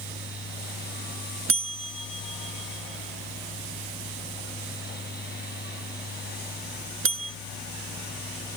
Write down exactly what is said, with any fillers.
(no speech)